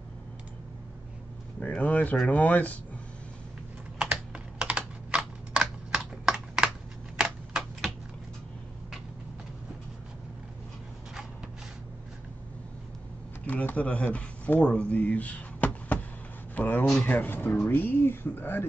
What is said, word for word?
Very nice, very nice. Dude, I thought I had four of these, but I only have three? That